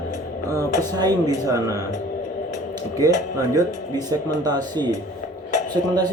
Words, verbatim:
uh, pesaing di sana. Oke, lanjut di segmentasi. Segmentasi